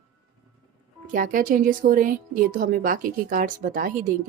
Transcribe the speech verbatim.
क्या क्या चेंजेस हो रहे हैं ये तो हमें बाकी के कार्ड्स बता ही देंगे।